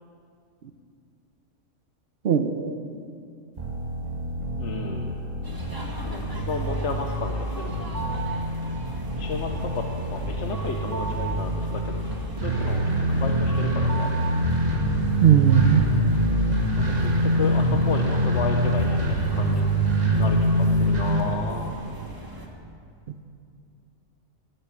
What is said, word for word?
うん。うん。一番持て余す感じがする。週末とかって、まあ、めっちゃ仲いい友達がいるから別だけど、そいつもバイトしてるからさ、うん。なんか結局、朝方に遊ばれてないみたいな感じになる気がするなぁ。